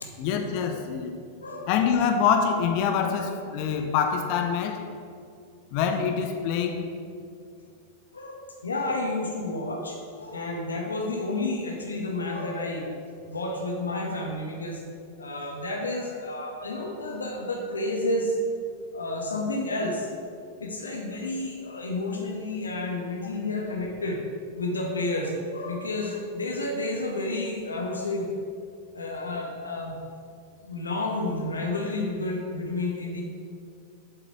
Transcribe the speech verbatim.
Yes, yes. And you have watched India versus uh, Pakistan match when it is playing. Yeah, I used to watch, and that was the only actually the match that I watched with my family because uh, that is uh, you know the the, the craze is uh, something else. It's like very uh, emotionally and mentally they are connected with the players because there's a there's a very I would say uh, uh, uh, long rivalry between between India